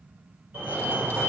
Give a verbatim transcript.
(no speech)